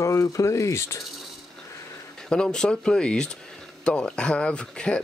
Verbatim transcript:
So pleased, and I'm so pleased that I have kept